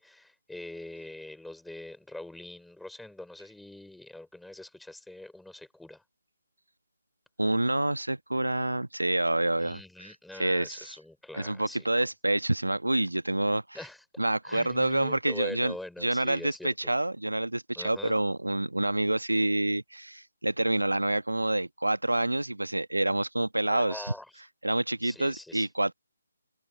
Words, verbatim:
eh, los de Raulín Rosendo. No sé si alguna vez escuchaste Uno se cura. Uno se cura. Sí, obvio, obvio. Ujú, Sí, no, eso es es, un es un poquito de clásico. despecho. Sí me ac- Uy, yo tengo. Me acuerdo, weón, porque yo, yo, Bueno, bueno, yo no era sí, el es cierto. despechado, yo no era el despechado, Ajá. pero un, un amigo sí le terminó la novia como de cuatro años y pues eh, éramos como pelados. Ah, Éramos sí, chiquitos sí, y sí. cuatro.